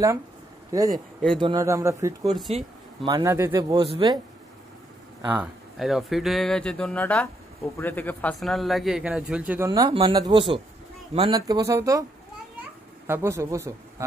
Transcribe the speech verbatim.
ঠিক আছে, এই দোনাটা আমরা ফিট করছি, মান্না দিতে বসবে। হ্যাঁ এই দেখো ফিট হয়ে গেছে দোনাটা, উপরে থেকে ফাস্টনার লাগিয়ে এখানে ঝুলছে দোনা। মান্নাত বসো, মান্নাতকে বসাও তো, হ্যাঁ বসো বসো।